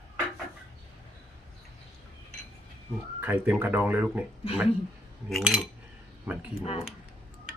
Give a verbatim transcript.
ไข่เต็มกระดองเลยลูกนี่เห็นไหมนี่มันขี้หมู